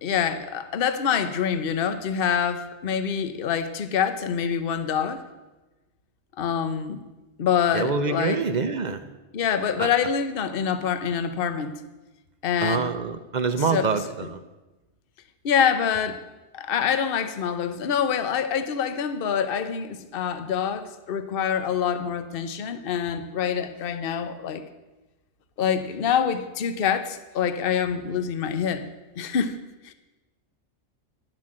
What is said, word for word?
Yeah, uh, that's my dream, you know, to have maybe like two cats and maybe one dog. Um, That would but be great. like, Yeah. yeah, but but I Uh, lived on, in apart in an apartment, and uh, and a small so, dog. so yeah, but I, I don't like small dogs. No, well, I, I do like them, but I think uh, dogs require a lot more attention. And right right now, like like now with two cats, like I am losing my head.